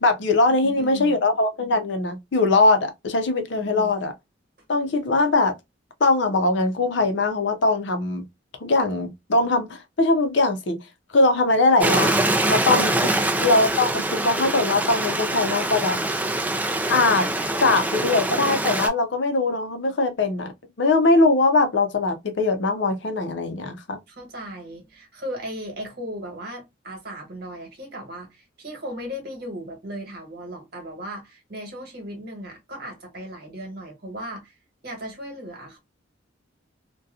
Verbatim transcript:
แบบอยู่รอดในที่นี้ไม่ใช่อยู่รอดเพราะว่าเรื่องการเงินนะอยู่รอดอะใช้ชีวิตเร็วให้รอดอะต้องคิดว่าแบบต้องอะเหมาะกับงานกู้ภัยมากเพราะว่าต้องทำทุกอย่างต้องทำไม่ใช่ทุกอย่างสิคือต้องทำอะไรได้หลายอย่างแล้วต้องเราต้องคือว่าถ้าเกิดว่าทำในกู้ภัยน่าจะแบบอาจจะประโยชน์ก็ได้แต่ว่าเราก็ไม่รู้เนาะไม่เคยเป็นอะไม่ไม่รู้ว่าแบบเราจะแบบมีประโยชน์มากน้อยแค่ไหนอะไรอย่างเงี้ยค่ะเข้าใจ คือไอไอครูแบบว่าอาสาบนดอยอะพี่กะว่าพี่คงไม่ได้ไปอยู่แบบเลยถาวรหรอกแต่แบบว่าในช่วงชีวิตหนึ่งอะก็อาจจะไปหลายเดือนหน่อยเพราะว่าอยากจะช่วยเหลือ